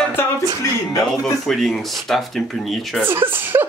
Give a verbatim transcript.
Down to clean. All the pudding stuffed in Punitra.